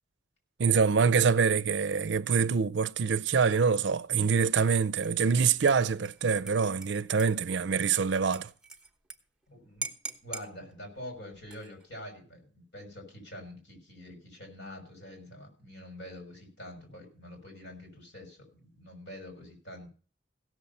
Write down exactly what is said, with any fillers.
Insomma, anche sapere che, che pure tu porti gli occhiali, non lo so, indirettamente, cioè mi dispiace per te, però indirettamente mi ha, mi ha risollevato. Guarda, da poco ce li ho gli occhiali, pe- penso a chi c'ha- chi- chi- chi c'è nato senza, ma io non vedo così tanto, poi me lo puoi dire anche tu stesso, non vedo così tanto,